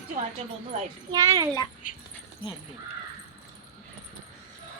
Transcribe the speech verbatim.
ഞാനല്ല